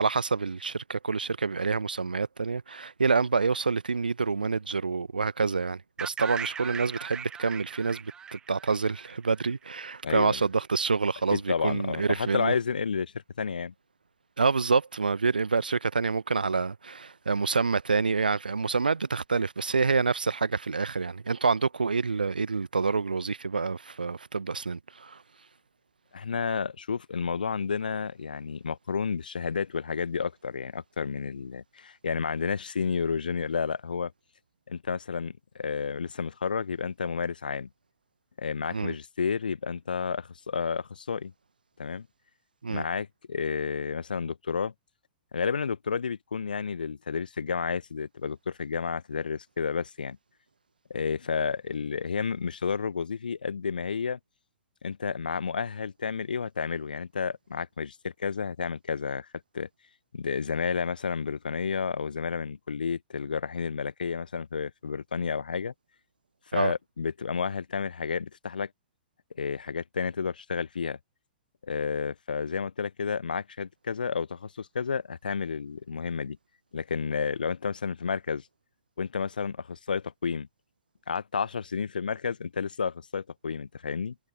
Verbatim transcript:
على حسب الشركة، كل شركة بيبقى ليها مسميات تانية، إلى أن بقى يوصل لتيم ليدر ومانجر و- وهكذا يعني. بس طبعا مش كل الناس بتحب تكمل، في ناس بت- بتعتزل بدري، فاهم، ايوه عشان ضغط الشغل خلاص اكيد طبعا، بيكون اه او قرف حتى لو منه. عايز ينقل لشركه تانية يعني. اه بالظبط، ما بينقل بقى شركة تانية، ممكن على مسمى تاني يعني، المسميات بتختلف بس هي هي نفس الحاجة في الآخر يعني. انتوا عندكم ايه ال- ايه التدرج الوظيفي بقى في في طب أسنان؟ احنا شوف الموضوع عندنا يعني مقرون بالشهادات والحاجات دي اكتر، يعني اكتر من ال... يعني ما عندناش سينيور وجونيور، لا لا، هو انت مثلا آه، لسه متخرج يبقى انت ممارس عام، آه، معاك امم. ماجستير يبقى انت أخص... آه، اخصائي، تمام. امم. معاك آه، مثلا دكتوراه، غالبا الدكتوراه دي بتكون يعني للتدريس في الجامعة، عايز تبقى دكتور في الجامعة تدرس كده بس يعني. فهي مش تدرج وظيفي قد ما هي انت مع مؤهل تعمل ايه وهتعمله، يعني انت معاك ماجستير كذا هتعمل كذا، خدت د- زمالة مثلا بريطانية او زمالة من كلية الجراحين الملكية مثلا في في بريطانيا او حاجة، اه. فبتبقى مؤهل تعمل حاجات بتفتح لك اه، حاجات تانية تقدر تشتغل فيها. اه، فزي ما قلت لك كده، معاك شهادة كذا او تخصص كذا هتعمل المهمة دي. لكن اه، لو انت مثلا في مركز وانت مثلا اخصائي تقويم، قعدت عشر سنين في المركز، انت لسه اخصائي تقويم، انت فاهمني.